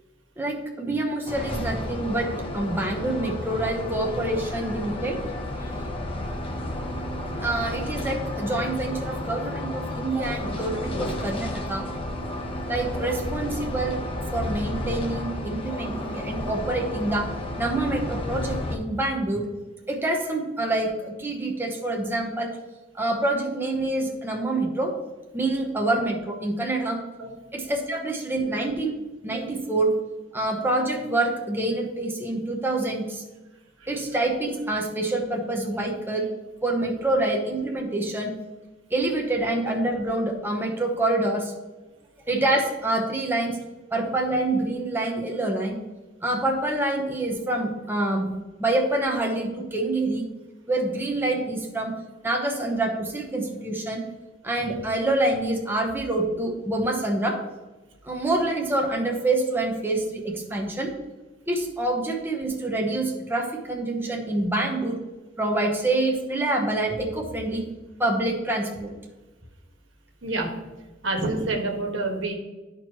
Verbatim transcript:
Like B M O C L is nothing but um, Bangalore Metro Rail Corporation Limited. Uh, it is like a joint venture of Government of India and Government of Karnataka, like responsible for maintaining, implementing, and operating the Namma Metro project in Bangalore. It has some uh, like key details. For example, uh, project name is Namma Metro, meaning our metro in Kannada. It's established in nineteen ninety-four. Uh, project work gained pace in two thousands. Its type is a special purpose vehicle for metro rail implementation, elevated and underground uh, metro corridors. It has uh, three lines: purple line, green line, yellow line. Uh, purple line is from um, Bayapanahalli to Kengeri, where green line is from Nagasandra to Silk Institution, and yellow line is R V Road to Bommasandra. Uh, more lines are under phase two and phase three expansion. Its objective is to reduce traffic congestion in Bangalore, provide safe, reliable, and eco-friendly public transport. Yeah, as you said about uh,